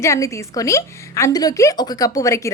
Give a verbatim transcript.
జాన్ని తీసుకొని అందులోకి ఒక కప్పు వరకు